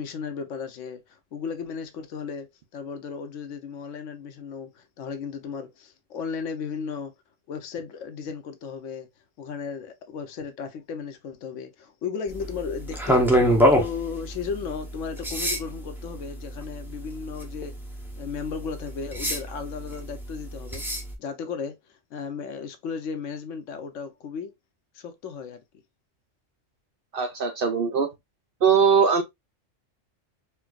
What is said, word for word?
মিশনের ব্যাপার আসে, ওগুলোকে ম্যানেজ করতে হলে তারপর ধরো যদি তুমি অনলাইন অ্যাডমিশন নাও তাহলে কিন্তু তোমার অনলাইনে বিভিন্ন ওয়েবসাইট ডিজাইন করতে হবে, ওখানে ওয়েবসাইটের ট্রাফিকটা ম্যানেজ করতে হবে, ওইগুলো কিন্তু তোমার হ্যান্ডলিং বাও। সেই জন্য তোমার একটা কমিটি গঠন করতে হবে যেখানে বিভিন্ন যে মেম্বারগুলো থাকবে ওদের আলাদা আলাদা দায়িত্ব দিতে হবে, যাতে করে স্কুলের যে ম্যানেজমেন্টটা ওটা খুবই শক্ত হয় আর কি। আচ্ছা আচ্ছা বন্ধু, তো